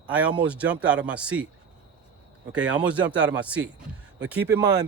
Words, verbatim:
I almost jumped out of my seat. Okay, I almost jumped out of my seat. But keep in mind,